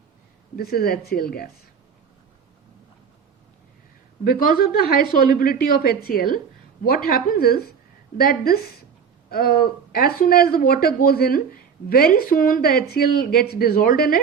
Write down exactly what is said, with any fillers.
This is H C l gas. Because of the high solubility of H C l, what happens is that this, uh, as soon as the water goes in, very soon the H C l gets dissolved in it.